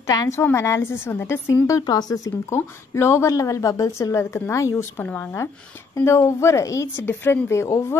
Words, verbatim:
Transform analysis வந்துட்டு simple ப்ராசஸிங்க்கும் lower level bubbles உள்ளதுக்கு தான் use பண்ணுவாங்க. இந்த ஒவ்வொரு ஈச் டிஃப்ரெண்ட் வே ஒவ்வொரு